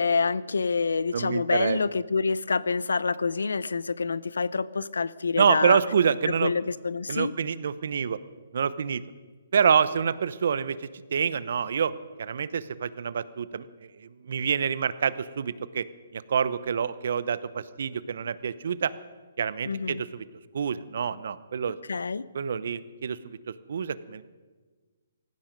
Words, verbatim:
È anche, Non mi diciamo, bello che interessa. tu riesca a pensarla così, nel senso che non ti fai troppo scalfire No, però da scusa che da non ho quello che sono che non sì. fini non finivo, non ho finito. Però se una persona invece ci tenga, no, io chiaramente se faccio una battuta, ehm, mi viene rimarcato subito che mi accorgo che l'ho che ho dato fastidio, che non è piaciuta, chiaramente Mh-mh. chiedo subito scusa. No, no, quello Okay. quello lì, chiedo subito scusa che me